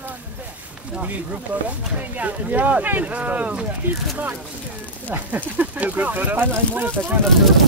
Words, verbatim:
We need group photo? Yeah. Yeah. Oh, keep the lights. Group photo? I wanted to kind of